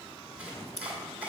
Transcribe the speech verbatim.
(no speech)